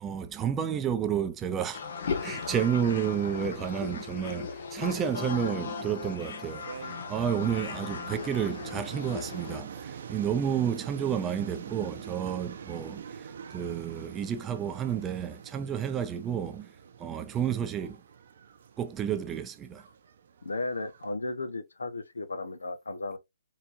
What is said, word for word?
어, 전방위적으로 제가 재무에 관한 정말 상세한 설명을 들었던 것 같아요. 아, 오늘 아주 뵙기를 잘한 것 같습니다. 이 너무 참조가 많이 됐고, 저, 뭐, 그, 이직하고 하는데 참조해가지고, 어, 좋은 소식 꼭 들려드리겠습니다. 네네. 언제든지 찾아주시기 바랍니다. 감사합니다.